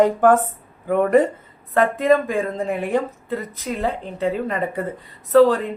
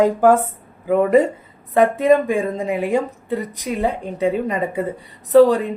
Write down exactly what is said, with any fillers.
Bypass road சத்திரம் பேருந்து நிலையம் திருச்சியில் இன்டர்வியூ நடக்குது. ஸோ ஒரு